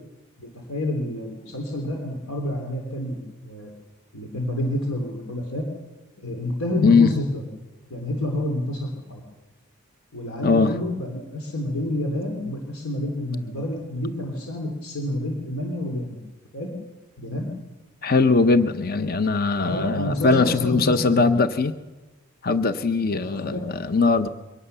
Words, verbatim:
بيتخيل ان المسلسل ده الحرب العالميه الثانيه اللي كان ما بين هتلر والحلفاء انتهت بفوز هتلر، يعني هتلر هو المنتصر في الحرب، والعالم اه كله بقى متقسم ما بين اليابان ومتقسم ما بين المانيا، لدرجه امريكا نفسها متقسمه ما بين المانيا واليابان. تخيل جنان. حلو جدا. يعني اه انا فعلا اشوف مسلسل المسلسل ده، هبدأ فيه هبدأ فيه آه، النهارده.